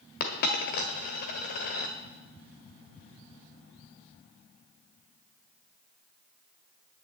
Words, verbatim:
(no speech)